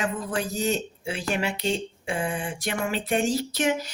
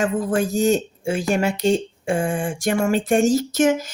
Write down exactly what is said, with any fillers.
Vous voyez, il y a marqué euh, diamant métallique